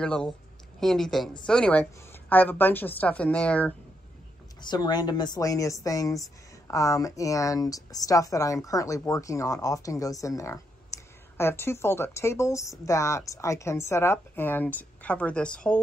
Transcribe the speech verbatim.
your little handy things. So anyway, I have a bunch of stuff in there, some random miscellaneous things, um, and stuff that I am currently working on often goes in there. I have two fold-up tables that I can set up and cover this whole